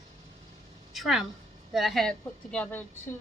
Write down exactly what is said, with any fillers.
trim that I had put together to